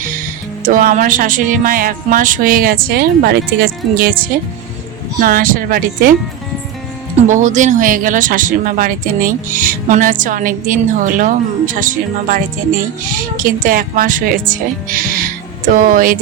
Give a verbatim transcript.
তো আমার শাশুড়ি মা এক মাস হয়ে গেছে বাড়ি থেকে গেছে ননাসের বাড়িতে। বহুদিন হয়ে গেল শাশুড়ি মা বাড়িতে নেই, মনে হচ্ছে অনেক দিন হলো শাশুড়ি মা বাড়িতে নেই, কিন্তু এক মাস হয়েছে। তো এই